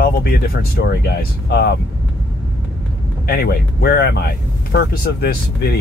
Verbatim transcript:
will be a different story, guys. Um, anyway, where am I? Purpose of this video.